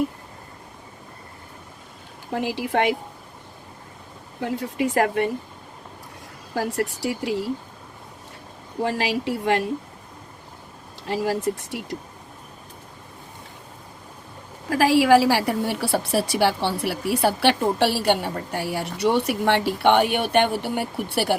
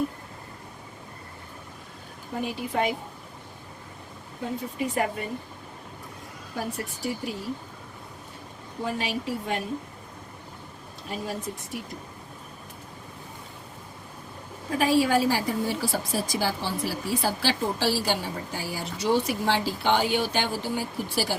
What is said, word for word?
one eighty-five, one fifty-seven, one sixty-three, one ninety-one and one sixty-two. बताइए ये वाली method में मेरे को सबसे अच्छी बात कौन सी लगती है? सबका टोटल नहीं करना पड़ता है यार, जो सिग्मा डी का और ये होता है वो तो मैं खुद से कर